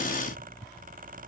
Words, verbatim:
(no speech)